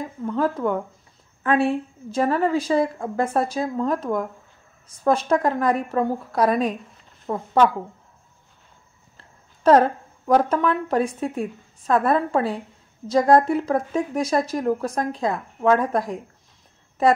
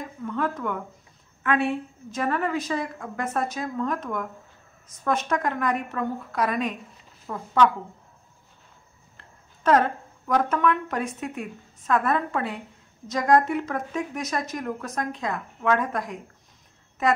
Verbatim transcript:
महत्त्व आणि जननविषयक अभ्यासाचे महत्त्व स्पष्ट करणारी प्रमुख कारणे पाहू। तर वर्तमान परिस्थितीत साधारणपणे जगातील प्रत्येक देशाची लोकसंख्या वाढत आहे।